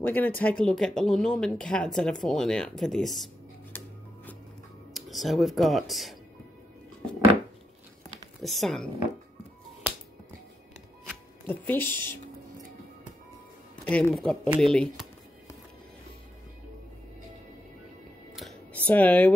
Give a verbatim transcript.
we're going to take a look at the Lenormand cards that have fallen out for this. So we've got the Sun, the Fish, and we've got the Lily. So